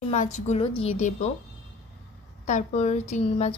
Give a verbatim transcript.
মাছগুলো দিয়ে দেব। তারপর চিংড়ি মাছ